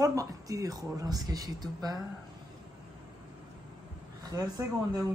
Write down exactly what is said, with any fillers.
دیدی خورناس کشید تو بر خرس گنده